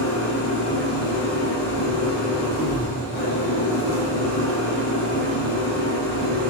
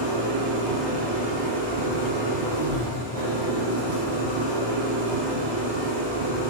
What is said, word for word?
(no speech)